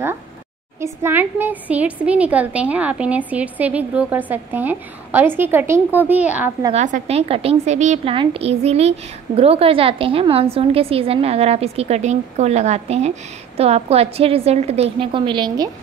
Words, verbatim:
इस प्लांट में सीड्स भी निकलते हैं, आप इन्हें सीड्स से भी ग्रो कर सकते हैं और इसकी कटिंग को भी आप लगा सकते हैं। कटिंग से भी ये प्लांट इजीली ग्रो कर जाते हैं। मॉनसून के सीज़न में अगर आप इसकी कटिंग को लगाते हैं तो आपको अच्छे रिज़ल्ट देखने को मिलेंगे।